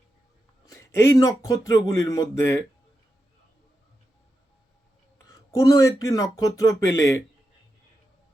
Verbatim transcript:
এই নক্ষত্রগুলির মধ্যে কোনো একটি নক্ষত্র পেলে